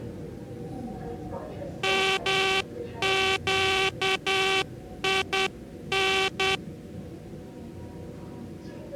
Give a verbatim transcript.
(no speech)